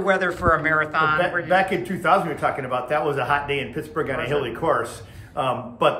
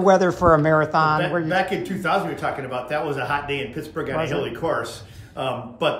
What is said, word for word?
Weather for a marathon. Well, back, back in two thousand, we were talking about that was a hot day in Pittsburgh on a hilly course. Um, but